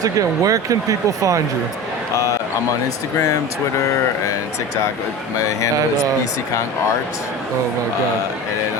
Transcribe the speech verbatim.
Again, where can people find you? Uh, I'm on Instagram, Twitter, and TikTok. My handle At, uh, is B C Kong Art. Oh my God. Uh, and then,